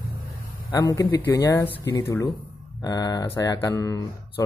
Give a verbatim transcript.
Ah, mungkin videonya segini dulu. Uh, saya akan